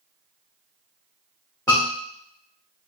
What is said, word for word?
(no speech)